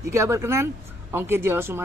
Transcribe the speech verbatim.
Jika berkenan, ongkir Jawa Sumatera